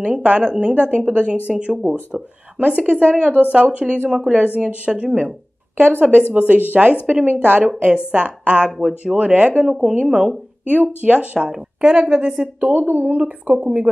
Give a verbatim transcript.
nem, para, nem dá tempo da gente sentir o gosto. Mas se quiserem adoçar, utilize uma colherzinha de chá de mel. Quero saber se vocês já experimentaram essa água de orégano com limão e o que acharam. Quero agradecer todo mundo que ficou comigo